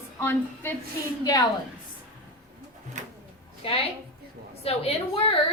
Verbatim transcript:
on fifteen gallons. Okay? So in words,